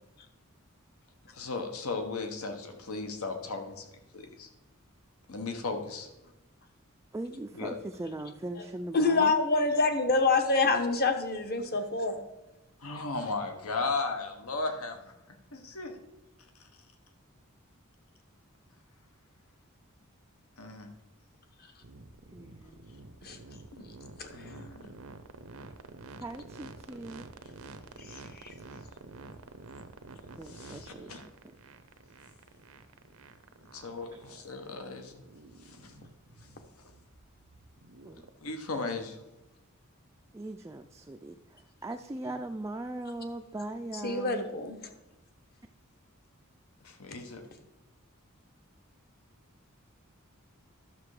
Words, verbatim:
So, so wig Senator, please stop talking to me, please. Let me focus. What are you focusing on? Finishing the bottle? I want exactly. That's why I said how many shots did you drink so far? Oh my God, Lord have mercy. Hi, Kiki. So what you said, uh, Asia? You from Asia? Egypt, sweetie. I see y'all tomorrow. Bye, y'all. See you later. From Egypt.